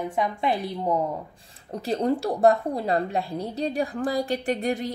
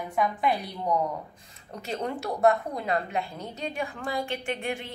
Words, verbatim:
sampai lima. Okey, untuk bahu enam belas ni dia dah my kategori